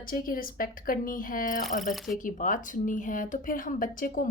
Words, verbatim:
बच्चे की रिस्पेक्ट करनी है और बच्चे की बात सुननी है तो फिर हम बच्चे को